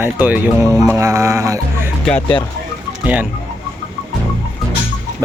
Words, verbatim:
Ito yung mga gutter. Ayan.